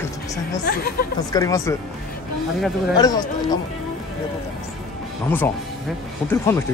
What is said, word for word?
ありがとうございます。助かります。ありがとうございます。ありがとうございます。ナムさん、本当にファンの人